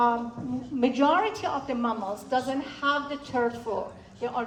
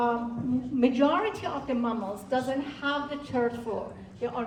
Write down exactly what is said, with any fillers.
Um, majority of the mammals doesn't have the third floor. They are